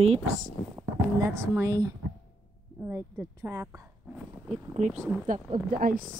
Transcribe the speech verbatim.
grips, and that's my like the track. It grips on top of the ice.